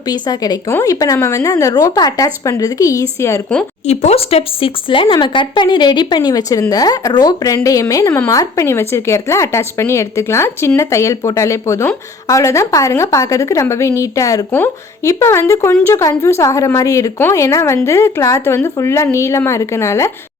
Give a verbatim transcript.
பீஸாக கிடைக்கும். இப்போ நம்ம வந்து அந்த ரோப்பை அட்டாச் பண்ணுறதுக்கு ஈஸியாக இருக்கும். இப்போது ஸ்டெப் சிக்ஸில் நம்ம கட் பண்ணி ரெடி பண்ணி வச்சுருந்த ரோப் ரெண்டையுமே நம்ம மார்க் பண்ணி வச்சுருக்க இடத்துல அட்டாச் பண்ணி எடுத்துக்கலாம். சின்ன தையல் போட்டாலே போதும். அவ்வளோதான். பாருங்கள், பார்க்கறதுக்கு ரொம்பவே நீட்டாக இருக்கும். இப்போ வந்து கொஞ்சம் கன்ஃபியூஸ் ஆகிற மாதிரி இருக்கும். ஏன்னா வந்து கிளாத் வந்து ஃபுல்லாக நீளமாக இருக்கனால